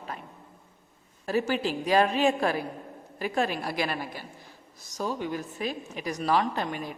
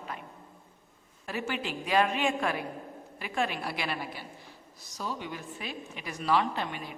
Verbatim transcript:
time. Repeating, they are reoccurring, recurring again and again. So we will say it is non-terminating.